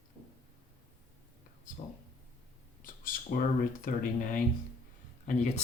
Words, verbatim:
So, so square root thirty-nine, and you get